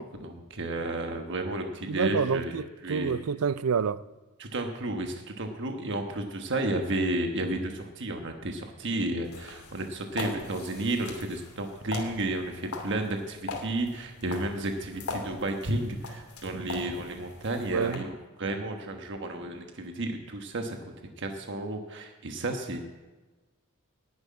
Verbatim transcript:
Donc, heu, vraiment le petit D'accord, déj, donc et tout tout puis tout inclus alors? tout inclus, oui, c'était tout inclus et en plus de ça, il y avait il y avait deux sorties. On a été sortis et on est sauté dans une île, on a fait du snorkeling et on a fait plein d'activités. Il y avait même des activités de biking dans les dans les montagnes et Ouais. et vraiment chaque jour on avait une activité et tout ça, ça coûtait quatre cents euros et ça, c'est